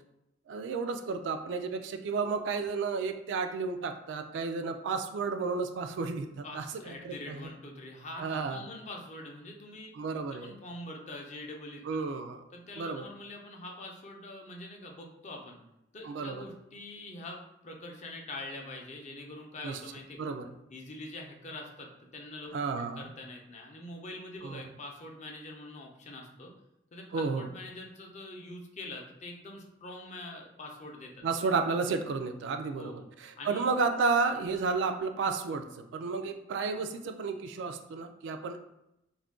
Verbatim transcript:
अ, एवढंच करतो आपण याच्यापेक्षा किंवा मग काही जण एक ते आठ लिहून टाकतात, काही जण पासवर्ड म्हणूनच पासवर्ड घेतात. पास असं ॲट द काहीतरी रेट आहे. वन टू थ्री हा आता हां. कॉमन पासवर्ड आहे. म्हणजे तुम्ही कुठला बरोबर पण आहे. फॉर्म भरता जे-ई-ई-ई-ई हं, तर त्याला बरोबर. नॉर्मली आपण हा पासवर्ड अ, म्हणजे नाही का बघतो आपण. तर ह्या बरोबर आहे. गोष्टी ह्या प्रकर्षाने टाळल्या पाहिजे. जेणेकरून काय होतं निश्चित. माहिती आहे का? बरोबर आहे. इझिली जे हॅकर असतात, तर त्यांना लवकर हां, हॅक हां, हां. करता येत नाही आणि मोबाईलमध्ये बघा एक हं. पासवर्ड मॅनेजर म्हणून ऑप्शन असतो. तर ते हो, पासवर्ड हो. मॅनेजरचा जर यूज केला, तर ते एकदम स्ट्राँग अ, पासवर्ड देतात. पासवर्ड आपल्याला सेट करून देतं. अगदी बरोबर. हो पण आणि मग आता हे झालं आपलं पासवर्डचं. पण मग एक प्रायव्हसीचा पण एक इश्यू असतो ना, की आपण